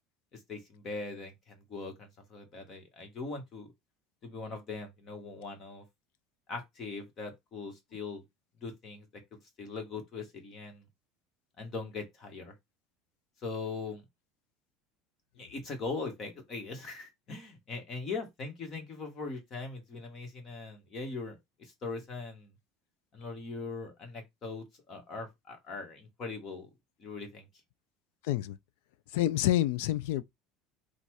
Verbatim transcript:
stays in bed and can't work and stuff like that. I, I do want to to be one of them. You know, one of active that could still do things, that could still like, go to a city and and don't get tired. So yeah, it's a goal, I think. I guess. and, and yeah, thank you, thank you for, for your time. It's been amazing, and yeah, your stories and and all your anecdotes are are, are are incredible. Really, thank you. Thanks, man. Same, same, same here.